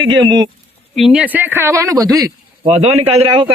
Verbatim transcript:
ગેમું ઇને છે ખાવાનું બધું વધો ની કાલ રાખો